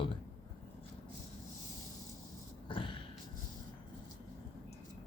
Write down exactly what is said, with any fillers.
হবে।